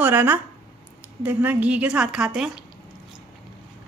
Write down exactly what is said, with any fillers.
हो रहा है ना, देखना घी के साथ खाते हैं।